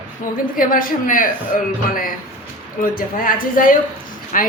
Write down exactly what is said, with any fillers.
ও কিন্তু ক্যামেরার সামনে মানে লজ্জা পায়। আচ্ছা যাই হোক,